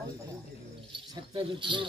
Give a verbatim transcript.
Sector